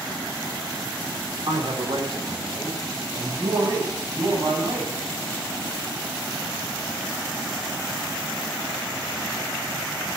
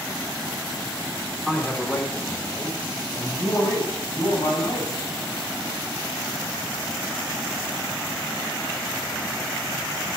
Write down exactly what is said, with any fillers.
I have a right and you are it. You are my life.